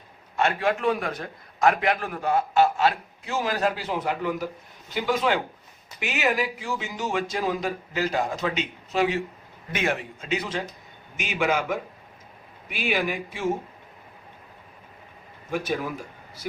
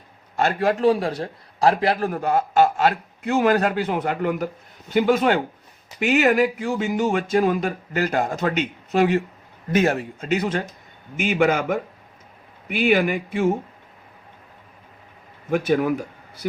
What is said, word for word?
RQ આટલું અંતર છે, આરપી આટલું અંતર, તો આર ક્યુ માઇનસ આરપી શું હશે? આટલું અંતર. સિમ્પલ શું આવ્યું? પી અને ક્યુ બિંદુ વચ્ચેનું અંતર ડેલ્ટા આર અથવા ડી. શું આવી ગયું? ડી આવી ગયું. ડી શું છે? ડી બરાબર પી અને ક્યુ વચ્ચેનું અંતર.